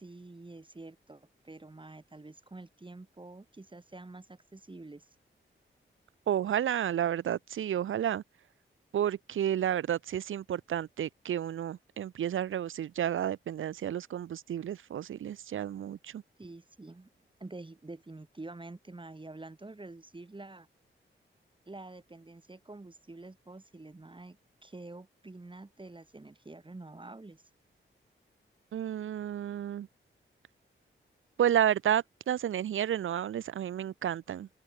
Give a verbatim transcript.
Sí, es cierto, pero mae, tal vez con el tiempo quizás sean más accesibles. Ojalá, la verdad, sí, ojalá, porque la verdad sí es importante que uno empiece a reducir ya la dependencia de los combustibles fósiles, ya es mucho. Sí, sí, de- definitivamente, mae. Y hablando de reducir la, la dependencia de combustibles fósiles, mae, ¿qué opina de las energías renovables? Mm, pues la verdad, las energías renovables a mí me encantan.